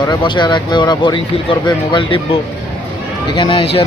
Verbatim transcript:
ঘরে বসে রাখলে ওরা বোরিং ফিল করবে, মোবাইল টিপবো। এখানে এসে